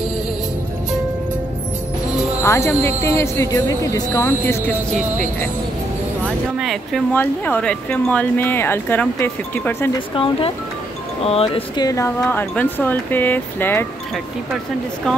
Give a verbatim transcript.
आज हम देखते हैं इस वीडियो में कि डिस्काउंट किस किस चीज़ पे है। तो आज हम हैं एट्रियम मॉल में, और एट्रियम मॉल में अलकरम पे फिफ्टी परसेंट डिस्काउंट है, और इसके अलावा अर्बन सोल पे फ्लैट थर्टी परसेंट डिस्काउंट।